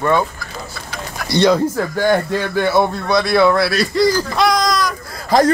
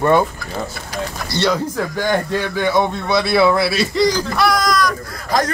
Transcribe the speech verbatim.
Bro, yo, he said bad damn near owe me money already. How you